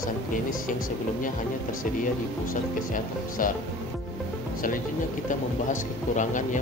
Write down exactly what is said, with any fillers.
kawasan klinis yang sebelumnya hanya tersedia di pusat kesehatan besar. Selanjutnya kita membahas kekurangan yang